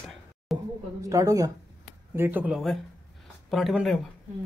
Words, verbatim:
Start हो गया, gate तो खुला हुआ है, पराठे बन रहे हैं।